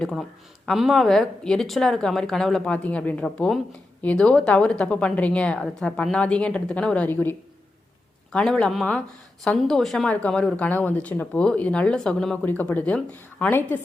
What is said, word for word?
இருக்கணும். அம்மாவை எரிச்சலாக இருக்கிற மாதிரி கனவுல பார்த்தீங்க அப்படின்றப்போ ஏதோ தவறு தப்பு பண்ணுறீங்க, அதை பண்ணாதீங்கன்றதுக்கான ஒரு அறிகுறி. கனவுல அம்மா சந்தோஷமாக இருக்க மாதிரி ஒரு கனவு வந்துச்சுன்றப்போ இது நல்ல சகுனமாக குறிக்கப்படுது. அனைத்து